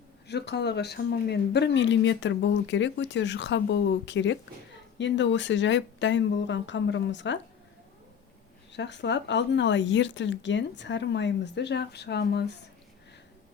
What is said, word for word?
жұқалығы шамамен бір миллиметр болу керек, өте жұқа болу керек. Енді осы жайып дайын болған қамырымызға жақсылап алдын ала ертілген сары майымызды жағып шығамыз.